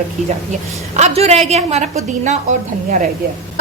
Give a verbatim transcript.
रखी जाती है। अब जो रह गया हमारा पुदीना और धनिया रह गया,